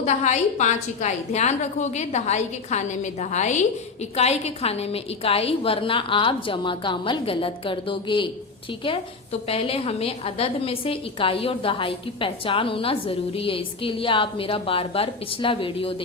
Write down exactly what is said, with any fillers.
दहाई पांच इकाई। ध्यान रखोगे दहाई के खाने में दहाई, इकाई के खाने में इकाई, वरना आप जमा का अमल गलत कर दोगे। ठीक है, तो पहले हमें अदद में से इकाई और दहाई की पहचान होना जरूरी है। इसके लिए आप मेरा बार बार पिछला वीडियो